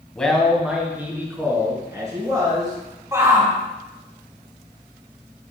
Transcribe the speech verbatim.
Well might he be called, as he was, Bah!